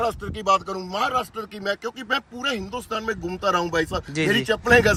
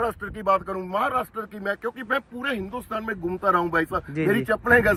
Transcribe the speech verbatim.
महाराष्ट्र की बात करूं, महाराष्ट्र की मैं, क्योंकि मैं पूरे हिंदुस्तान में घूमता रहा हूं भाई साहब, मेरी चप्पलें